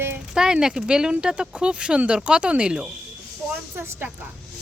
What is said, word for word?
তাই নাকি? বেলুনটা তো খুব সুন্দর। কত নিল? পঞ্চাশ টাকা।